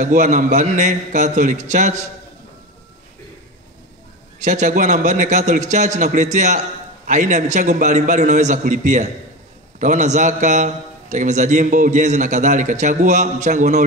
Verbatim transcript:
Chagua namba nne Catholic Church. Kisha chagua namba nne Catholic Church na kuletea aina ya michango mbalimbali unaweza kulipia. Utaona zaka, tegemeza jimbo, ujenzi na kadhalika. Chagua mchango unao